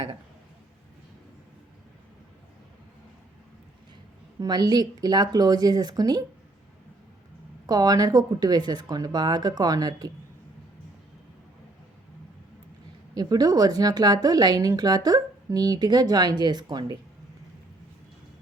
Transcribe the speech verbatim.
మళ్ళీ ఇలా క్లోజ్ చేసేసుకుని కార్నర్కి ఒక కుట్టు వేసేసుకోండి, బాగా కార్నర్కి. ఇప్పుడు ఒరిజినల్ క్లాత్ లైనింగ్ క్లాత్ నీట్గా జాయిన్ చేసుకోండి.